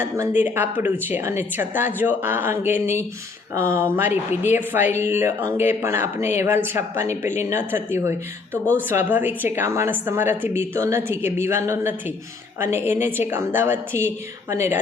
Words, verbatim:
મંદિર આપણું છે અને છતાં જો આ અંગેની મારી પીડીએફ ફાઇલ અંગે પણ આપને અહેવાલ છાપવાની પેલી ન થતી હોય તો બહુ સ્વાભાવિક છે કે આ માણસ તમારાથી બીતો નથી કે બીવાનો નથી અને એને છેક અમદાવાદથી અને